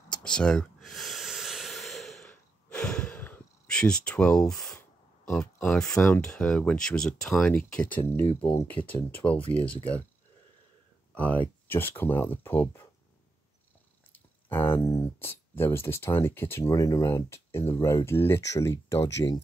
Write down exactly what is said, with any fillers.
So she's twelve. I've, I found her when she was a tiny kitten, newborn kitten, twelve years ago. I just come out of the pub and there was this tiny kitten running around in the road, literally dodging